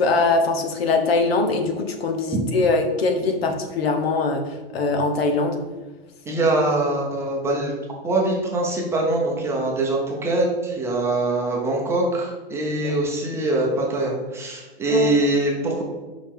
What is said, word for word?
Enfin, ce serait la Thaïlande. Et du coup, tu comptes visiter euh, quelle ville particulièrement euh, euh, en Thaïlande? Il y a bah, les trois villes principalement, donc il y a déjà Phuket, il y a Bangkok et aussi euh, Pattaya. Et pourquoi